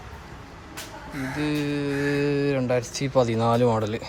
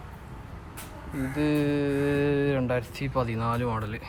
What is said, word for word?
ഇത് രണ്ടായിരത്തി പതിനാല് മോഡല്.